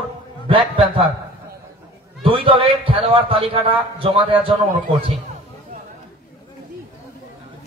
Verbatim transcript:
Black panther দুই দলের খেলোয়াড় তালিকাটা জমা দেওয়ার জন্য অনুরোধ করছি।